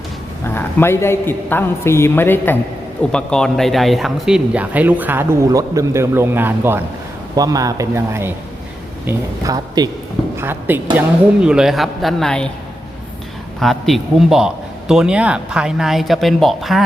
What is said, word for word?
นะฮะไม่ได้ติดตั้งฟิล์มไม่ได้แต่งอุปกรณ์ใดๆทั้งสิ้นอยากให้ลูกค้าดูรถเดิมๆโรงงานก่อนว่ามาเป็นยังไงนี่พลาสติกพลาสติกยังหุ้มอยู่เลยครับด้านในพลาสติกหุ้มเบาะตัวเนี้ยภายในจะเป็นเบาะผ้า